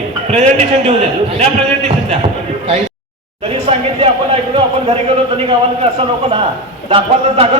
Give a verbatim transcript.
Presentation देऊ द्या, द्या प्रेझेंटेशन द्या. तरी सांगितले आपण ऐकलो, आपण घरी गेलो तरी गावाला असं नको ना, दाखवायला जागा